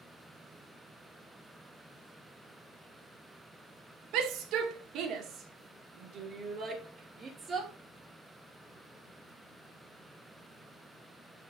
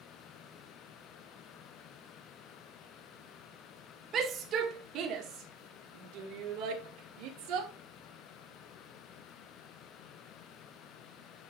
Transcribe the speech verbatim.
Mister Penis, do you like pizza?